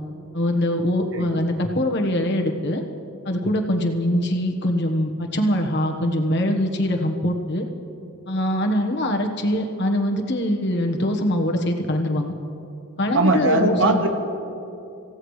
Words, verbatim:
அந்த ஓ சரி. அந்த கற்பூரவள்ளி இலைய எடுத்து, அது கூட கொஞ்சம் இஞ்சி, கொஞ்சம் பச்சை மிளகா, கொஞ்சம் மிளகு, சீரகம் போட்டு, ஆ அத நல்லா அரைச்சு, அத வந்துட்டு அந்த தோசை மாவோட சேர்த்து கலந்துருவாங்க. கலந்துட்டு ஆமாங்க. அத அது தோசை பார்த்துருக்கேன்.